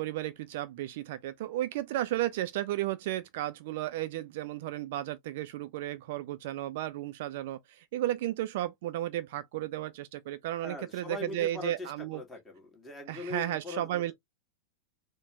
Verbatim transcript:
পরিবারে একটু চাপ বেশি থাকে। তো ওই ক্ষেত্রে আসলে চেষ্টা করি হচ্ছে কাজগুলো এই যে যেমন ধরেন বাজার থেকে শুরু করে ঘর গোছানো বা রুম সাজানো এগুলা কিন্তু সব মোটামুটি ভাগ করে দেওয়ার চেষ্টা করি। কারণ অনেক হ্যাঁ, ক্ষেত্রে সবাই দেখে যে মিলে এই যে করার চেষ্টা আম্মু করে থাকেন। যে একজনের হ্যাঁ, হ্যাঁ, করার সবাই পরে মিলে